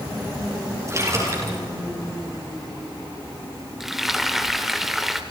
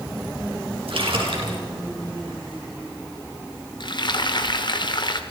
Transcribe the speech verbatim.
(no speech)